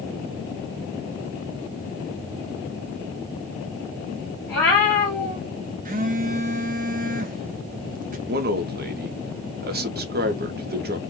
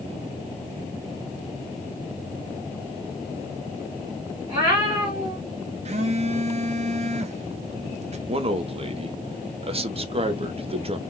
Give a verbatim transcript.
One old lady, a subscriber to the Drunk